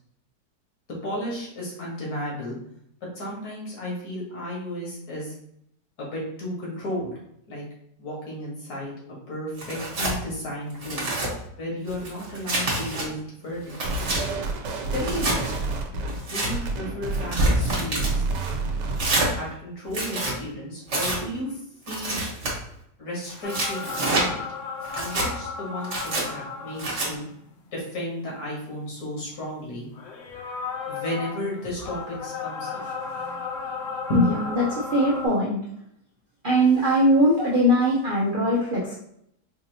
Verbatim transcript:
The polish is undeniable, but sometimes I feel iOS is a bit too controlled, like walking inside a perfectly designed room where you're not allowed to move the furniture. Tell me this, do you prefer that experience, that controlled experience, or do you feel restricted by it? And what's the one thing that makes you defend the iPhone so strongly whenever this topics comes up? Yeah, that's a fair point. And I won't deny Android flexibility.